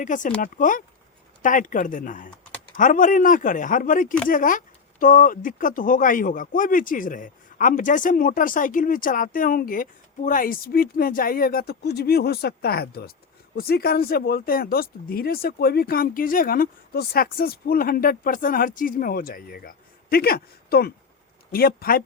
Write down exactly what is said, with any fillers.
तरीके से नट को टाइट कर देना है। हड़बड़ी ना करें, हड़बड़ी कीजिएगा तो दिक्कत होगा ही होगा, कोई भी चीज़ रहे। आप जैसे मोटरसाइकिल भी चलाते होंगे, पूरा स्पीड में जाइएगा तो कुछ भी हो सकता है दोस्त। उसी कारण से बोलते हैं दोस्त, धीरे से कोई भी काम कीजिएगा ना तो सक्सेसफुल हंड्रेड परसेंट हर चीज़ में हो जाइएगा, ठीक है। तो ये फाइव